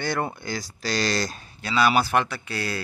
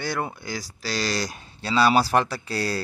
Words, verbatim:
Pero este ya nada más falta que